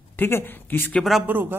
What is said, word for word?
ठीक है, किसके बराबर होगा,